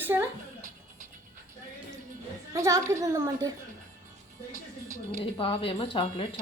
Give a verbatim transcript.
chocolate ఉందమ్మంటే ఇది పాపేమో chocolate